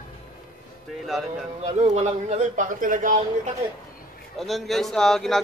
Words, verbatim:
Ito yung ilalim yan. Ano, walang ano, bakit talaga ang itak eh. Ano guys, uh, ginagawa